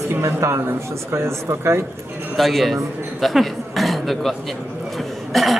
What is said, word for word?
I mentalnym. Wszystko jest ok? Tak jest. Tak jest. Dokładnie.